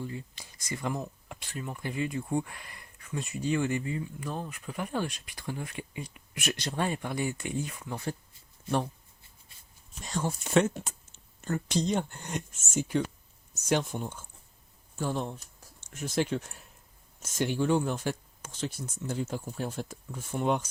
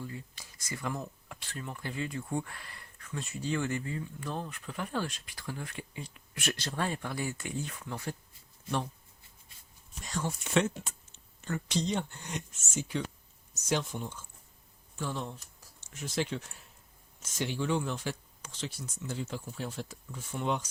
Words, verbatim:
c'est vraiment absolument prévu. Du coup, je me suis dit au début, non, je peux pas faire de chapitre neuf. J'aimerais aller parler des livres, mais en fait, non. Mais en fait, le pire, c'est que c'est un fond noir. Non, non, je sais que c'est rigolo, mais en fait, pour ceux qui n'avaient pas compris, en fait, le fond noir,